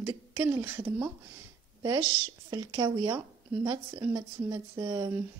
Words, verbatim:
دكن الخدمه باش في الكاويه ما ما